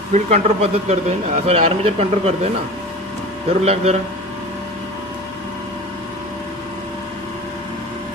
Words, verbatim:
field control पद्धत करते हैं ना, सॉरी आर्मेचर कंट्रोल करते हैं ना, जरूर लग जरा